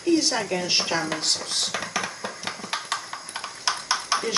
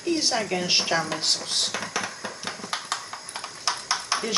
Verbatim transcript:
i zagęszczamy sos.